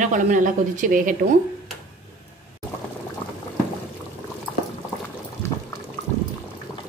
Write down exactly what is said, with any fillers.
குழம்பு நல்லா கொதிச்சு வேகட்டும்.